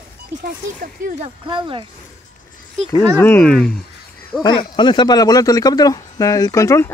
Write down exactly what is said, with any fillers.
Because he's confused of color. He's colorblind. Okay. ¿Dónde está para volar tu helicóptero? ¿El control?